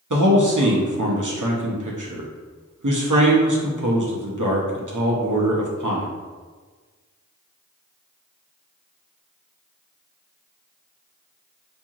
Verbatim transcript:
The whole scene formed a striking picture, whose frame was composed of the dark and tall border of pine.